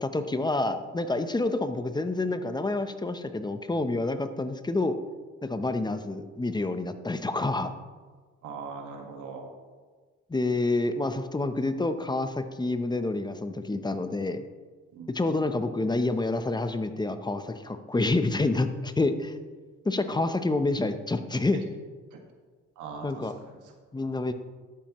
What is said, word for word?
た時は、なんかイチローとかも僕全然なんか名前は知ってましたけど、興味はなかったんですけど、なんかマリナーズ見るようになったりとか、ああ、なるほど。で、まあソフトバンクで言うと川崎宗則がその時いたので、でちょうどなんか僕内野もやらされ始めて、あ、川崎かっこいいみたいになって、そしたら川崎もメジャー行っちゃって、ああ、なんか確かにそっみんなか。